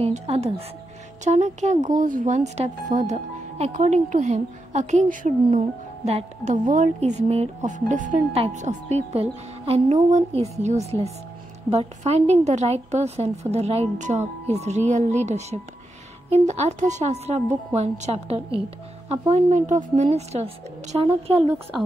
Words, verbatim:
change others. Chanakya goes one step further. According to him, a king should know that the world is made of different types of people and no one is useless. But finding the right person for the right job is real leadership. In the Arthashastra Book one, Chapter eight, Appointment of Ministers, Chanakya looks out